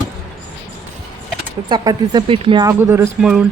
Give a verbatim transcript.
चपातीचं पीठ मी अगोदरच मळून